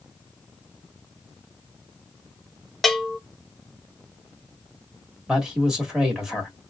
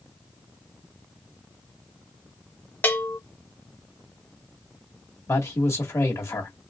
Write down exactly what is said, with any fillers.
But he was afraid of her.